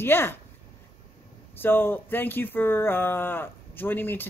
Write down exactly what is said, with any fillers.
Yeah. So thank you for uh, joining me today.